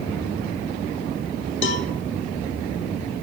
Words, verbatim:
(no speech)